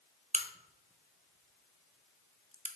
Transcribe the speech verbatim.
(no speech)